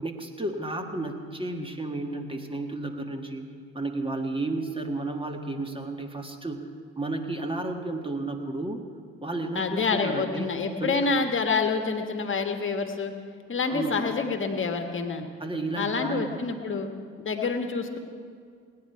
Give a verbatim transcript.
Next నాకు నచ్చే విషయం ఏంటంటే స్నేహితుల దగ్గర నుంచి మనకి వాళ్ళు ఏమిస్తారు, మనం వాళ్ళకి ఏమిస్తాం అంటే ఫస్ట్ మనకి అనారోగ్యంతో ఉన్నప్పుడు వాళ్ళు ఎందుకు అదే చూస్తారంటే అడగబోతున్నా. చిన్న ఎప్పుడైనా జ్వరాలు, చిన్న చిన్న వైరల్ ఫీవర్స్ ఇలాంటివి అవును. సహజం కదండీ ఎవరికైనా. అదే ఇలాంటి అలాంటివి టైంలో వచ్చినప్పుడు దగ్గరుండి చూసుకు